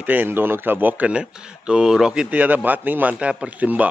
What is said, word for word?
इन दोनों के साथ वॉक करने। तो रॉकी इतनी ज़्यादा बात नहीं मानता है, पर सिम्बा